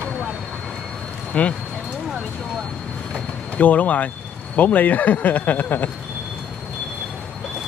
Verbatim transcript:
Ừ. Em muốn mà bị chua. Chua đúng rồi. bốn ly.